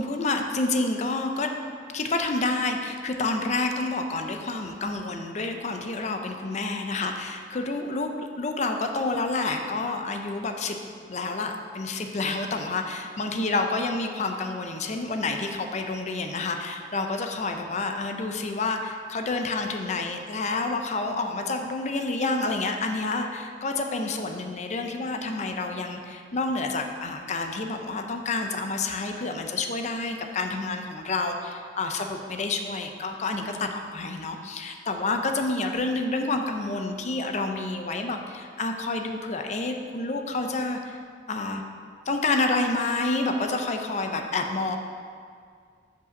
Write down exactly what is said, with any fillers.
พูดมาจริงๆก็ก็คิดว่าทำได้คือตอนแรกต้องบอกก่อนด้วยความกังวลด้วยความที่เราเป็นคุณแม่นะคะคือลูกลูกลูกเราก็โตแล้วแหละก็อายุแบบสิบแล้วล่ะเป็นสิบแล้วแต่ว่าบางทีเราก็ยังมีความกังวลอย่างเช่นวันไหนที่เขาไปโรงเรียนนะคะเราก็จะคอยแบบว่าเออดูซิว่าเขาเดินทางถึงไหนแล้วแล้วเขาออกมาจากโรงเรียนหรือยังอะไรเงี้ยอันเนี้ยก็จะเป็นส่วนหนึ่งในเรื่องที่ว่าทำไมเรายังนอกเหนือจากอ่าการที่แบบว่าต้องการจะเอามาใช้เผื่อมันจะช่วยได้กับการทำงานของเราอ่าสรุปไม่ได้ช่วยก็ก็อันนี้ก็ตัดออกไปเนาะแต่ว่าก็จะมีเรื่องหนึ่งเรื่องความกังวลที่เรามีไว้แบบอ่าคอยดูเผื่อเอ๊ะคุณลูกเขาจะอ่าต้องการอะไรไหมแบบก็จะคอยๆแบบแอบมอง